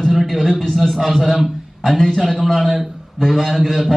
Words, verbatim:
ഒരു ബിസിനസ് അവസരം അന്വേഷിച്ചടക്കുമ്പോഴാണ് ദൈവാനുഗ്രഹം